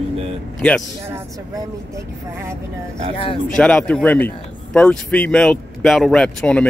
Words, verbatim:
Man. Yes. Shout out to Remy. Thank you for having us. Absolutely. Shout out to Remy. First female battle rap tournament.